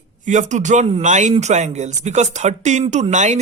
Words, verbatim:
You have to draw nine triangles because thirty into nine